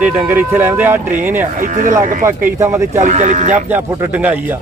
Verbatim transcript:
डंगर इत्थे लैंदे आ ड्रेन आ इत्थे ते लगभग कई थावां ते चाली चाली पचास पचास फुट डंगाई आ।